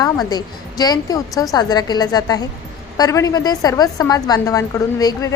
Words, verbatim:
मध्ये जयंती उत्सव साजरा केला जात आहे। परभणीमध्ये सर्वच समाज बांधवांकडून वेगवेगळ्या